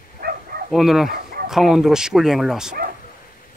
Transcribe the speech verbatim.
오늘은 강원도로 시골 여행을 나왔습니다.